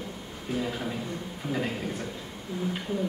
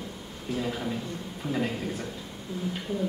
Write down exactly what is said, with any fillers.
bi nga xamee fan nga nekk exact